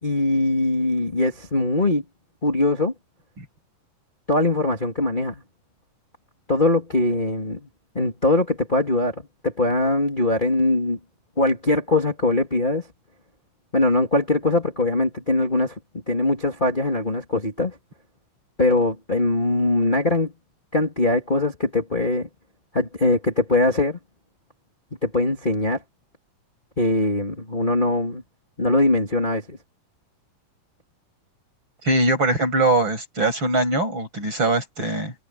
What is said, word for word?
y, y es muy curioso toda la información que maneja, todo lo que, en todo lo que te pueda ayudar, te pueda ayudar en cualquier cosa que vos le pidas. Bueno, no en cualquier cosa porque obviamente tiene algunas, tiene muchas fallas en algunas cositas, pero en una gran cantidad de cosas que te puede, a- eh, que te puede hacer y te puede enseñar, que uno no, no lo dimensiona a veces. Sí, yo por ejemplo, este, hace un año utilizaba este